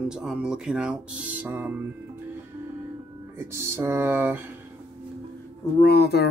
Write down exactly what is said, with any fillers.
And I'm looking out. Um, it's uh, rather